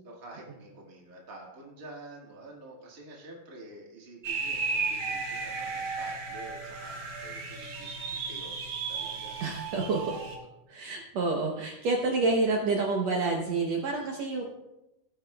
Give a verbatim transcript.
So, kahit may kung may natapon diyan o ano, kasi nga siyempre isipin niyo yung combination nga 'no, ng tablet saka ng electricity, chaotic talaga. Oo. Oo, kaya talaga hirap din akong balansehin, eh, parang kasi yung